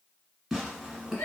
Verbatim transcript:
(no speech)